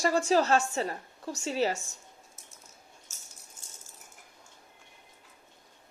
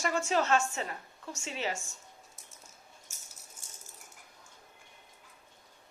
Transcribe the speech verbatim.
চেষ্টা করছি, ও হাসছে না, খুব সিরিয়াস।